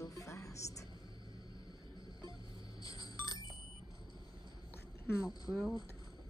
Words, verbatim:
So fast. Oh my god.